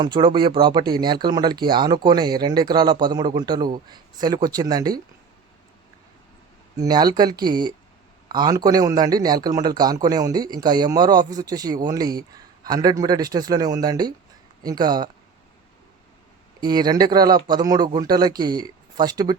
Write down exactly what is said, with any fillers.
మనం చూడబోయే ప్రాపర్టీ నేల్కల్ మండలికి ఆనుకోనే రెండు ఎకరాల పదమూడు గుంటలు సెలుకొచ్చిందండి. నేల్కల్కి ఆనుకొనే ఉందండి, నేల్కల్ మండలికి ఆనుకొనే ఉంది. ఇంకా ఎంఆర్ఓ ఆఫీస్ వచ్చేసి ఓన్లీ హండ్రెడ్ మీటర్ డిస్టెన్స్లోనే ఉందండి. ఇంకా ఈ రెండు ఎకరాల పదమూడు గుంటలకి ఫస్ట్ బిట్